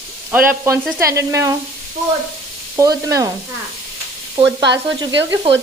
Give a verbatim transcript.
और आप कौन से स्टैंडर्ड में हो? फोर्थ। फोर्थ में हो? हाँ। फोर्थ पास हो चुके हो कि फोर्थ